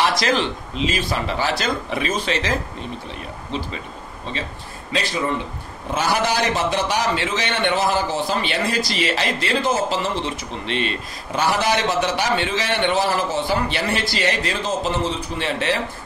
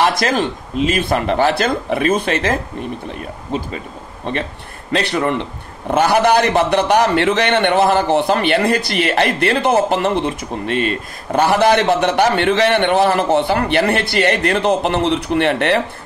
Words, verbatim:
Rachel leaves అంట, Rachel Reeves అయితే నియమితులయ్యారు, గుర్తుపెట్టుకో. ఓకే, నెక్స్ట్ రెండు, రహదారి భద్రత మెరుగైన నిర్వహణ కోసం ఎన్హెచ్ఏఐ దేనితో ఒప్పందం కుదుర్చుకుంది? రహదారి భద్రత మెరుగైన నిర్వహణ కోసం ఎన్హెచ్ఏఐ దేనితో ఒప్పందం కుదుర్చుకుంది అంటే